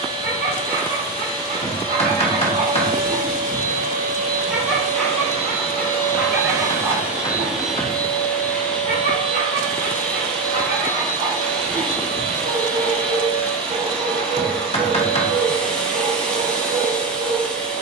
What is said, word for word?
(no speech)